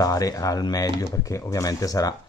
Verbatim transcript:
al meglio, perché ovviamente sarà